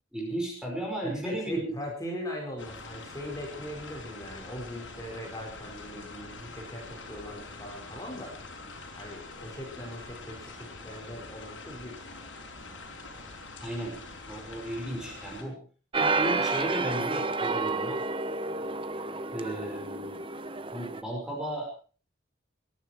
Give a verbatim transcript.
İlginç tabii ama yani şöyle bir şey, pratiğinin aynı olması. Hani şeyi bekleyebilirdim yani. O büyüklere gayet anlayabildiğim bir şeker takıyorlar falan, tamam da hani poşetle poşetle çıkıp beraber olması bir... Aynen. O, o ilginç. Yani bu şeye de benziyor. Ee, balkabağı